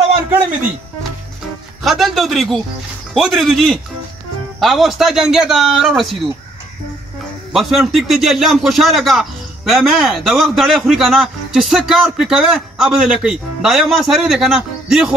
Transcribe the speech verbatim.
روان کړی مې دي ښه دلته ودرېږو ودرېدو جي هغه ستا جنګیا ته راورسېدو بس وایم ټیک دی جي الله هم خوشحاله کړه وایم د وخت دړی خوري که نه چې څه کار پرې کوې هغه به دله کوي دا یو ما سړی دی که نه دې